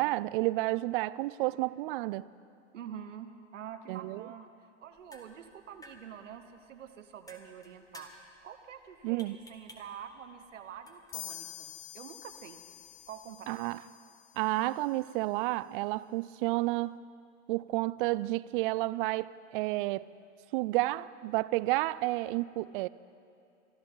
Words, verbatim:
ele vai ajudar, é como se fosse uma pomada. Uhum. Ah, que Entendeu? bacana. Ô, Ju, desculpa a minha ignorância, se você souber me orientar. Qual que é a diferença hum. entre a água micelar e o tônico? Eu nunca sei qual comprar. A, a água micelar, ela funciona por conta de que ela vai é, sugar, vai pegar é, impu, é,